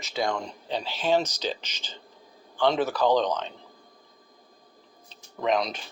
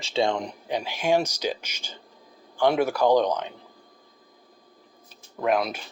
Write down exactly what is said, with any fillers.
down and hand stitched under the collar line around